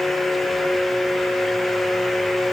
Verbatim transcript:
(no speech)